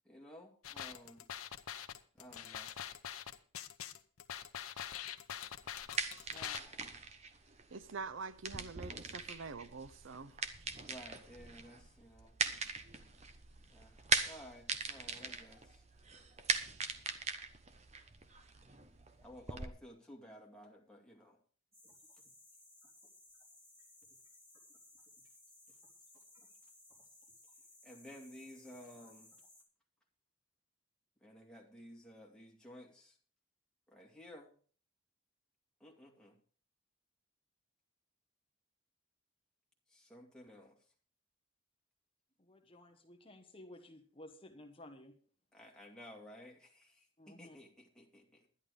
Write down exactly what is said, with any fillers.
You know, um, I don't know. It's not like you haven't made yourself available, so. Right, yeah, that's, you know. Yeah. Alright, alright, I guess. I won't, I won't feel too bad about it, but, you know. And then these, um, man, I got these, uh, these joints right here. Mm-mm-mm. Something else. What joints? We can't see what you what's sitting in front of you. I, I know, right? Mm-hmm.